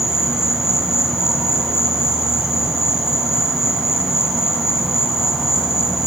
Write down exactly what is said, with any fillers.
(no speech)